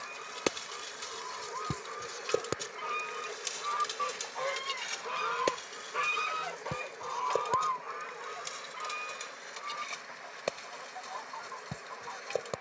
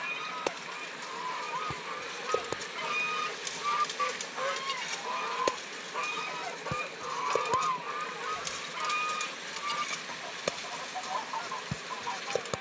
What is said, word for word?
(no speech)